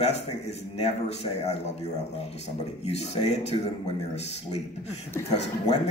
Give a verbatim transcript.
Best thing is never say I love you out loud to somebody. You say it to them when they're asleep. Because when